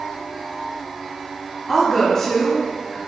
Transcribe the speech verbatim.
I'll go too.